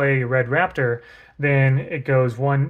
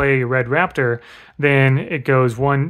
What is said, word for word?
play Red Raptor, then it goes one